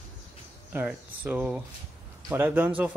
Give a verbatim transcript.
Alright, so what I've done so far